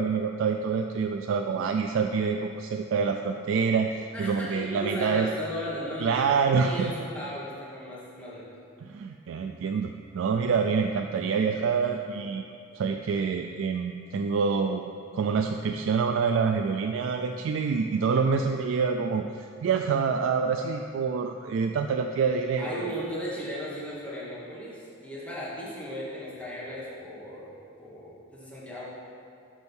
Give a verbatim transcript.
Raccontavo tutto questo, io pensavo como: "Ah, quizás vive como cerca de la frontera", y como que la mitad es claro. Ya entiendo. No, mira, a mí me encantaría viajar y sabéis que em, tengo como una suscripción a una de las aerolíneas acá en Chile y, y todos los meses me llega como viaja a Brasil por eh, tanta cantidad de dinero Hay un y montón de chilenos yendo a Florianópolis y es baratísimo irte en Sky Airlines por, por desde Santiago.